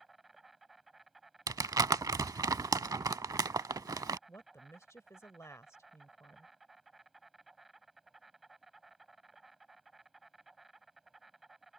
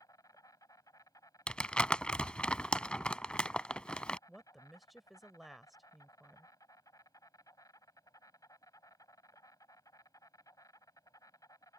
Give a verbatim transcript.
What the mischief is a last? He inquired.